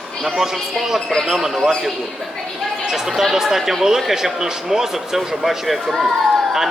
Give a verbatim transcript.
На кожен спалах перед нами нова фігурка. Частота достатньо велика, щоб наш мозок це вже бачив як рух.